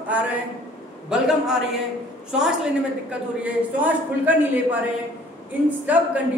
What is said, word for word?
आ रहा है, बलगम आ रही है, श्वास लेने में दिक्कत हो रही है, श्वास खुलकर नहीं ले पा रहे हैं, इन सब कंडीशन